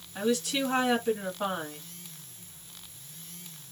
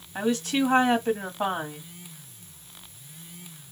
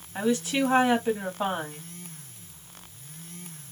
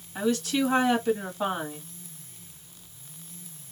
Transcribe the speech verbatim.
I was too high up and refined.